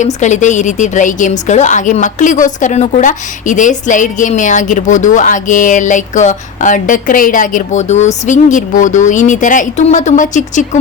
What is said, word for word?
ಗೇಮ್ಸ್ಗಳಿದೆ, ಈ ರೀತಿ ಡ್ರೈ ಗೇಮ್ಸ್ಗಳು. ಹಾಗೆ ಮಕ್ಕಳಿಗೋಸ್ಕರನೂ ಕೂಡ ಇದೆ, ಸ್ಲೈಡ್ ಗೇಮ್ ಆಗಿರ್ಬೋದು, ಹಾಗೆ ಲೈಕ್ ಡಕ್ ರೈಡ್ ಆಗಿರ್ಬೋದು, ಸ್ವಿಂಗ್ ಇರ್ಬೋದು, ಇನ್ನಿತರ ತುಂಬ ತುಂಬ ಚಿಕ್ಕ ಚಿಕ್ಕ